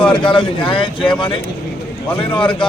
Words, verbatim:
వర్గాలకు న్యాయం చేయమని బలహీన వర్గాలు